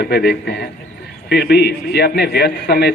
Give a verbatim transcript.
पे देखते हैं। फिर भी ये अपने व्यस्त समय